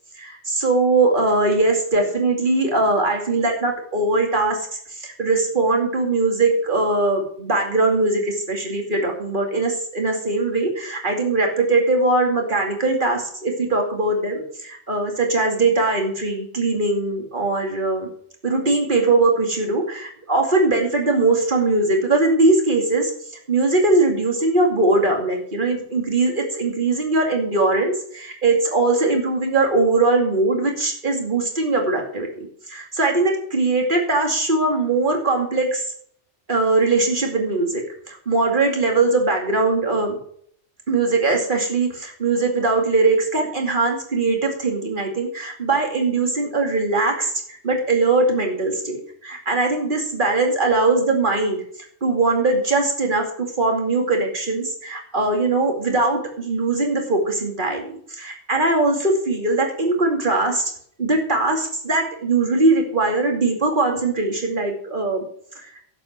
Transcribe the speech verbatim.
So, uh, yes, definitely. Uh, I feel that not all tasks respond to music, uh, background music, especially if you're talking about in a s- in a same way. I think repetitive or mechanical tasks, if we talk about them, uh, such as data entry, cleaning, or um routine paperwork, which you do, often benefit the most from music, because in these cases, music is reducing your boredom. Like, you know, it increase it's increasing your endurance. It's also improving your overall mood, which is boosting your productivity. So I think that creative tasks show a more complex uh, relationship with music. Moderate levels of background uh, music, especially music without lyrics, can enhance creative thinking, I think, by inducing a relaxed but alert mental state. And I think this balance allows the mind to wander just enough to form new connections, uh, you know, without losing the focus entirely. And I also feel that, in contrast, the tasks that usually require a deeper concentration, like uh,